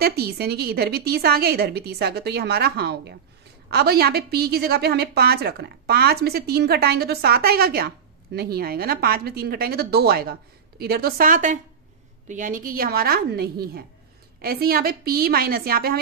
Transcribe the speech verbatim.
तीस, यानी कि इधर भी तीस आ गया, इधर भी तीस आ गया, तो ये हमारा हाँ हो गया। अब यहाँ पे पी की जगह पे हमें पांच रखना है। पांच में से तीन घटाएंगे तो सात आएगा क्या? नहीं आएगा ना। पांच में तीन घटाएंगे तो दो आएगा, तो इधर तो सात है, तो यानी कि ये हमारा नहीं है। ऐसे यहाँ पे p माइनस, यहाँ पे हमें